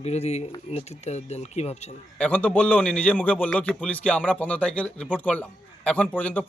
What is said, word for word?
বিরোধী নেতৃত্ব দেন, কি ভাবছেন? এখন তো বললো উনি নিজে মুখে বললো কি পুলিশকে আমরা পনেরো তারিখে রিপোর্ট করলাম, এখন পর্যন্ত